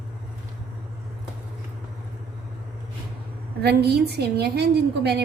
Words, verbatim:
रंगीन सेवियां हैं जिनको मैंने